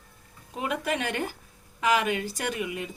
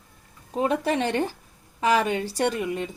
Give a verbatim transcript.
കൂടെ തന്നെ ഒരു ആറ് ഏഴ് ചെറിയുള്ളി എടുത്ത്